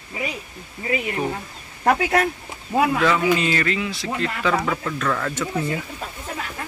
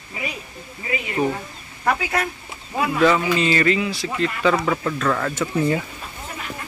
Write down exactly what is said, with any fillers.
Ngeri, ngeri ini. Tuh. Tapi kan, mohon udah maaf, miring sekitar berapa derajat nih ya?